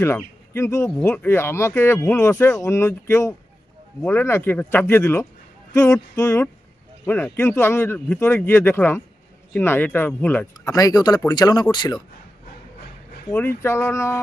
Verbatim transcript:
ছিলাম, কিন্তু ভুল আমাকে ভুল বসে অন্য কেউ বলে না কি চাপিয়ে দিল, তুই উঠ তুই উঠ বুঝলেন। কিন্তু আমি ভিতরে গিয়ে দেখলাম কি না এটা ভুল আছে। আপনাকে কেউ তাহলে পরিচালনা করছিল? পরিচালনা